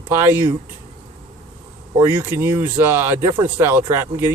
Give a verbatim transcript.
Paiute, or you can use uh, a different style of trap and get